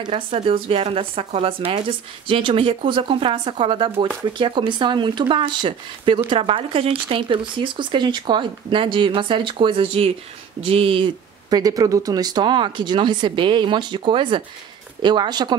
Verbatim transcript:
Graças a Deus vieram dessas sacolas médias. Gente, eu me recuso a comprar uma sacola da Bote, porque a comissão é muito baixa. Pelo trabalho que a gente tem, pelos riscos que a gente corre, né, de uma série de coisas, de, de perder produto no estoque, de não receber e um monte de coisa, eu acho a